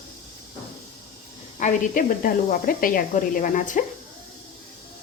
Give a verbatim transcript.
આવી રીતે બધા લુવા આપણે તૈયાર કરી લેવાના છે।